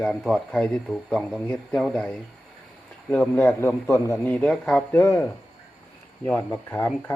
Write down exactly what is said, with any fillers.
การถอดไข่ที่ถูกต้องต้องเฮ็ดแนวใดเริ่มแรกเริ่มต้นกันนี่เด้อครับเด้อยอดมะขามครับ